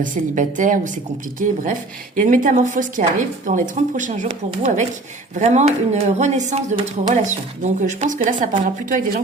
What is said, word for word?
célibataire ou c'est compliqué, bref. Il y a une métamorphose qui arrive dans les trente prochains jours pour vous avec vraiment une renaissance de votre relation. Donc je pense que là, ça parlera plutôt avec des gens